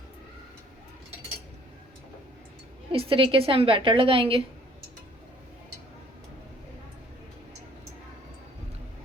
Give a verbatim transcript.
इस तरीके से हम बैटर लगाएंगे।